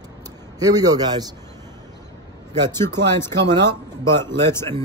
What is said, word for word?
Here we go, guys. Got two clients coming up, but let's